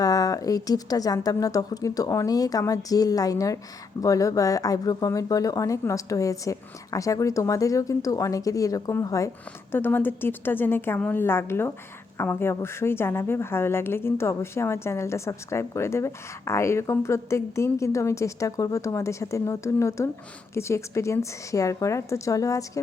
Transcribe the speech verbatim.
এই টিপসটা জানতাম না, তখন কিন্তু অনেক আমার জেল লাইনার বলো বা আইব্রো পমেড বলো অনেক নষ্ট হয়েছে। আশা করি তোমাদেরও কিন্তু অনেকেরই এরকম হয়। তো তোমাদের টিপসটা জেনে কেমন লাগলো আমাকে অবশ্যই জানাবে। ভালো লাগলে কিন্তু অবশ্যই আমার চ্যানেলটা সাবস্ক্রাইব করে দেবে। আর এরকম প্রত্যেক দিন কিন্তু আমি চেষ্টা করব তোমাদের সাথে নতুন নতুন কিছু এক্সপিরিয়েন্স শেয়ার করার। তো চলো আজকে